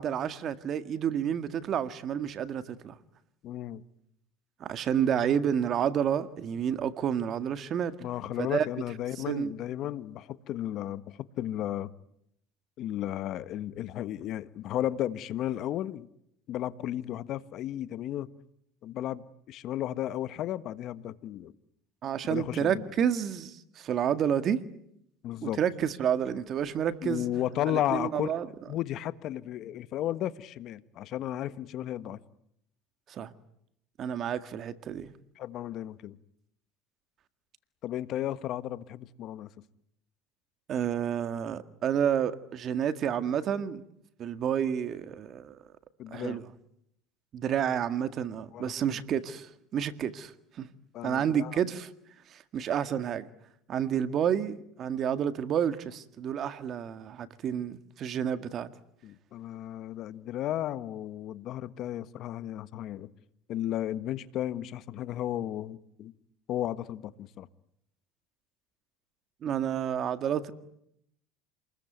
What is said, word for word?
العشرة هتلاقي ايده اليمين بتطلع والشمال مش قادرة تطلع، مم. عشان ده عيب ان العضلة اليمين اقوى من العضلة الشمال. ما خلي بالك فده انا دايما بتحسن. دايما بحط ال بحط ال ال ال- الحقيقة، يعني بحاول ابدا بالشمال الاول، بلعب كل ايد لوحدها في اي تمرينه، بلعب الشمال لوحدها اول حاجه، بعدها ابدا في ال- بعدها عشان اخش في ال- تركز في العضلة دي بالظبط، وتركز في العضلة دي، متبقاش مركز على واطلع الاتنين مع كل بعض. مجهودي حتى اللي في, اللي في الاول ده في الشمال، عشان انا عارف ان الشمال هي الضعيفه. صح، انا معاك في الحتة دي. بحب اعمل دايما كده. طب انت ايه اكتر عضله بتحب تتمرنها اساسا؟ آه انا جيناتي عامة في الباي آه في الدراع. حلوة. دراعي عامة اه وانا بس مش كمان الكتف، مش الكتف. انا انا عندي الدراع. الكتف مش احسن حاجة، عندي الباي، عندي عضلة الباي والشيست، دول احلى حاجتين في الجينات بتاعتي. انا لا، الدراع والظهر بتاعي الصراحه يعني احسن حاجه. ال- البنش بتاعي مش احسن حاجه، هو هو عضلات البطن الصراحه. انا عضلات